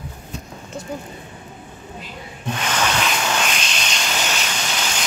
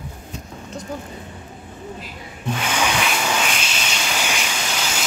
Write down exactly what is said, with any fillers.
Das mal.